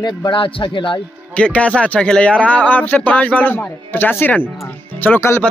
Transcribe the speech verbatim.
बड़ा अच्छा खेला। कैसा अच्छा खेला यार? आपसे पांच बॉल पचासी रन। चलो कल